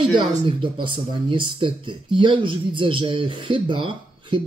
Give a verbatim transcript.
Idealnych dopasowań, niestety. I ja już widzę, że chyba...